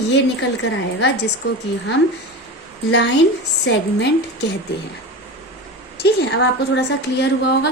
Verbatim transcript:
ये निकल कर आएगा, जिसको कि हम लाइन सेगमेंट कहते हैं। ठीक है, अब आपको थोड़ा सा क्लियर हुआ होगा